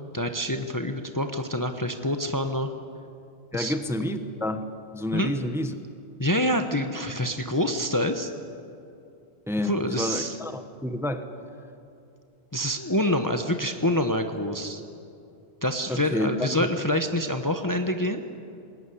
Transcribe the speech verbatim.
Da hätte ich jeden Fall übelst Bock drauf, danach vielleicht Bootsfahren noch. Ja, gibt's eine Wiese da? So eine hm? riesen Wiese. Ja, ja, die, ich weiß wie groß das da ist. Ja, Obwohl, das, das, ist wie gesagt. Das ist unnormal, ist wirklich unnormal groß. Das okay. wär, wir sollten vielleicht nicht am Wochenende gehen.